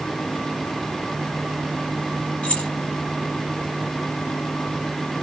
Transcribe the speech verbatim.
(no speech)